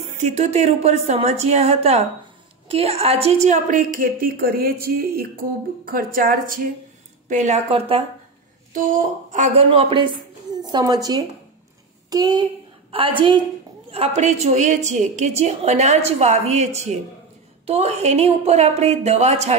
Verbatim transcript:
સિત્તોતેર ઉપર સમજ્યા હતા કે આજે જે આપણે ખેતી કરીએ છીએ એ ખૂબ ખર્ચાળ છે પહેલાં કરતાં। તો આગળનું આપણે સમજીએ કે આજે આપણે જોઈએ છીએ કે જે અનાજ વાવીએ છીએ તો એની ઉપર આપણે દવા છાંટીએ